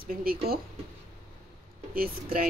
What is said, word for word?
भिंडी को इस ग्राइंड